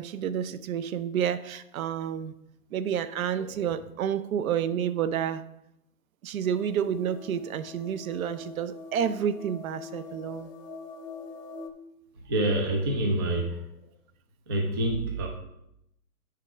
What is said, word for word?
consider situation where um maybe an auntie or an uncle or a neighbor that she's a widow with no kids and she lives alone and she does everything by herself alone. Yeah, I think in my I think